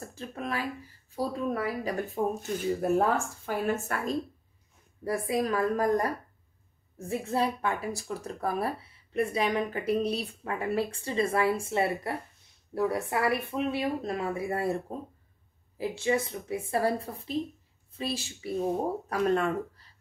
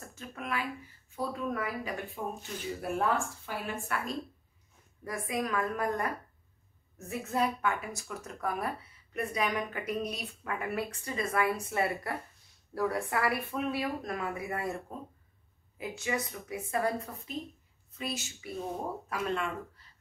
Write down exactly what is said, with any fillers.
triple nine four two nine double four two zero. The last final saree. The same malmalla zigzag patterns kuduthirukanga plus diamond cutting leaf pattern mixed designs la irukku. Idoda saree full view இந்த மாதிரி தான் இருக்கும். It just rupees seven fifty, free shipping over Tamil Nadu.